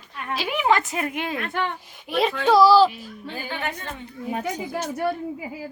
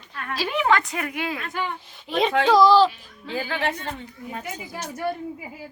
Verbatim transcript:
Ini macet lagi. Itu.